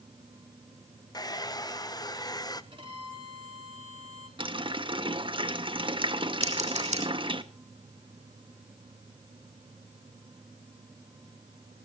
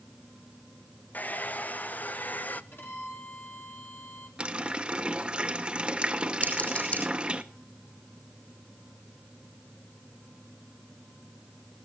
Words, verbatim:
(no speech)